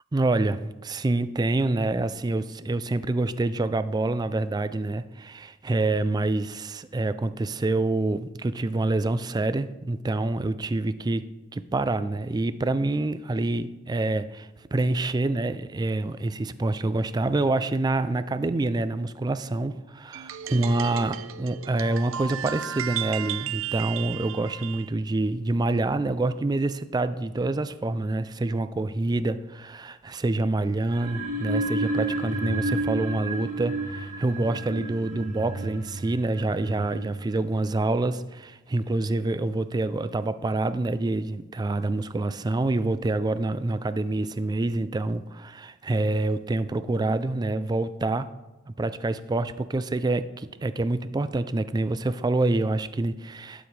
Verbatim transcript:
Olha, sim, tenho, né? Assim, eu, eu sempre gostei de jogar bola, na verdade, né? É, mas é, aconteceu que eu tive uma lesão séria, então eu tive que, que parar, né? E para mim, ali, é, preencher, né, é, esse esporte que eu gostava, eu achei na, na academia, né? Na musculação, uma, um- é, uma coisa parecida, né, ali. Então, eu gosto muito de, de malhar, né? Eu gosto de me exercitar de todas as formas, né? Seja uma corrida, seja malhando, né? Seja praticando, que nem você falou, uma luta. Eu gosto ali do, do boxe em si, né? Já, já, já fiz algumas aulas. Inclusive, eu voltei agora, eu estava parado, né, de, de- da, da musculação e voltei agora na, na academia esse mês. Então, é, eu tenho procurado, né, voltar a praticar esporte porque eu sei que é, que, é, que é muito importante, né? Que nem você falou aí. Eu acho que